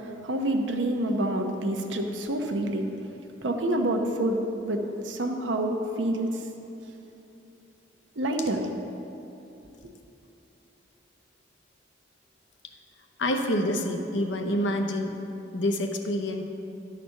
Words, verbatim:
how we dream about these trips so freely. Talking about food, but somehow feels lighter. I feel the same. Even imagine this experience